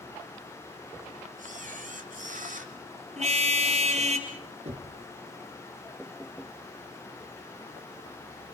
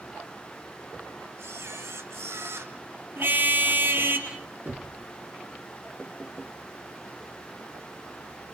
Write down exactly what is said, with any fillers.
(no speech)